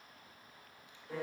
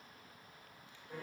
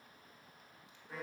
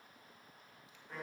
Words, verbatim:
(no speech)